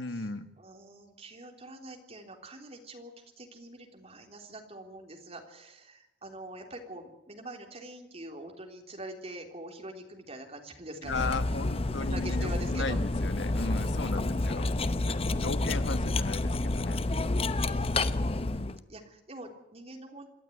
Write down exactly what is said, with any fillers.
うん。うーん、休を取らないっていうのはかなり長期的に見るとマイナスだと思うんですが、あの、やっぱりこう、目の前のチャリーンっていう音に釣られて、こう拾いに行くみたいな感じなんですかね。ああ、ほんとにとんでもないんですよね。うん、そうなんですよ。条件反射じゃないですけどね。いや、でも人間のほん